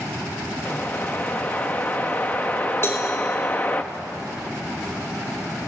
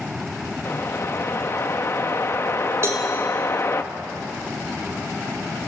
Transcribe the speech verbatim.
(no speech)